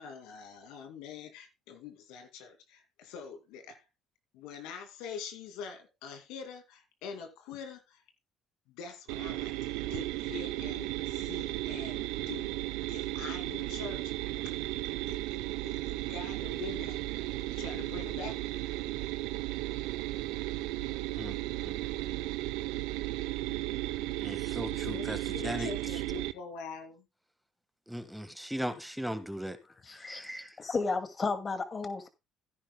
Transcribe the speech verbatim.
uh, man, and we was at church. So when I say she's a, a hitter and a quitter, that's what I like to hear and see. And if I'm in church, God has been there. Try to bring it back. Mm-hmm. It's so true, Pastor Janet. Mm-mm. She don't. She don't do that. See, I was talking about an old